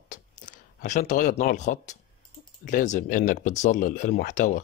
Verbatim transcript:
عشان تغير نوع الخط لازم انك بتظلل المحتوى